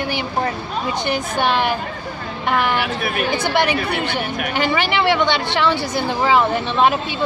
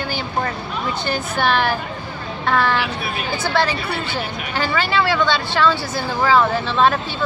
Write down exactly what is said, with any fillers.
Really important, which is uh, um, it's about inclusion. And right now we have a lot of challenges in the world, and a lot of people